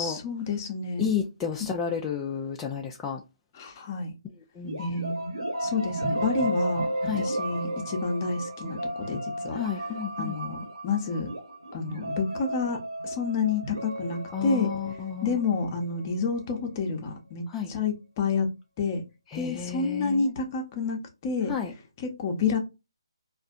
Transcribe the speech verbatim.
そうですね。いいっておっしゃられるじゃないですか。はい。うんうん。えーそうですね。バリははい。私一番大好きなとこで実は。はい。うんうん。あの、まず、あの、物価がそんなに高くなくあて、であ。も、あの、リゾートホテルがめっはい。ちゃいっぱいあって、へで、そんなにえ。高くなくて、はい。結構ビラ